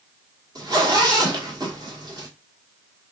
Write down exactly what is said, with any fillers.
(no speech)